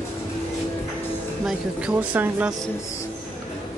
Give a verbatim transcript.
Michael Kors sunglasses.